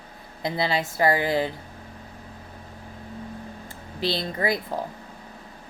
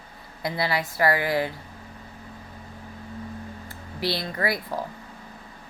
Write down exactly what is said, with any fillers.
And then I started being grateful.